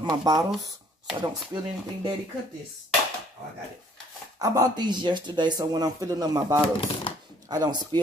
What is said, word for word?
my bottles so I don't spill anything. Daddy, cut this. Oh, I got it. I bought these yesterday so when I'm filling up my bottles, I don't spill.